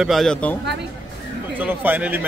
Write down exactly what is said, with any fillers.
पे आ जाता हूँ। तो चलो फाइनली